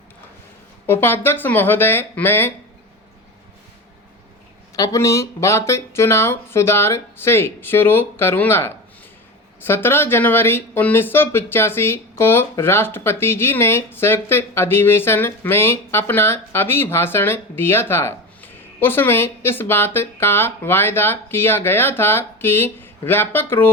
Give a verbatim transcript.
उपाध्यक्ष महोदय, मैं अपनी बात चुनाव सुधार से शुरू करूँगा। सत्रह जनवरी उन्नीस सौ पिचासी को राष्ट्रपति जी ने संयुक्त अधिवेशन में अपना अभिभाषण दिया था। उसमें इस बात का वायदा किया गया था कि व्यापक रूप